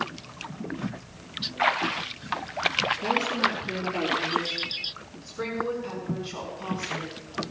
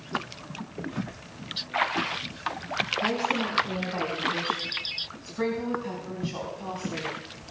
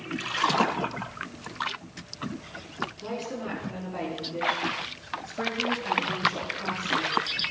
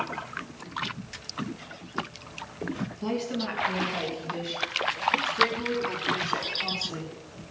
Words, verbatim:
Thanks to my current life, external factors are causing